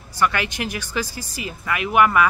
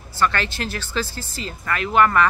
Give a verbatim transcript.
Só que aí tinha dias que eu esquecia. Aí o Amar